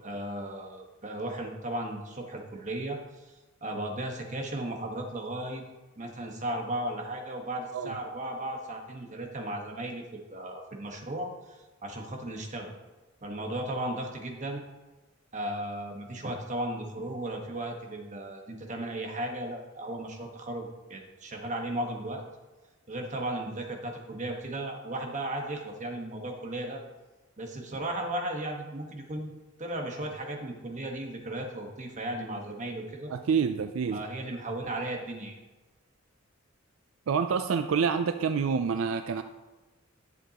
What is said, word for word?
آآ باروح ال طبعًا الصبح الكلية، آآ باقضيها سكاشن ومحاضرات لغاية مثلًا الساعة أربعة والّا حاجة، وبعد الساعة آه. أربعة باقعد ساعتين وتلاتة مع زمايلي في ال في المشروع عشان خاطر نشتغل. فالموضوع طبعًا ضغط جدًا، آآ ما فيش وقت طبعًا للخروج ولا في وقت لل إن أنت تعمل أي حاجة، لأ هو مشروع التخرُّج يعني شغّال عليه معظم الوقت، غير طبعًا المذاكرة بتاعة الكلية وكده. الواحد بقى عايز يخلص يعني من موضوع الكلية ده، بس بصراحة الواحد يعني ممكن يكون طلع بشوية حاجات من الكلية دي، ذكريات لطيفة يعني مع زمايلي وكده، أكيد، آآ أكيد. هي اللي مهوّنة عليّا الدنيا يعني. هو أنت أصلًا الكلية عندك كام يوم؟ أنا كان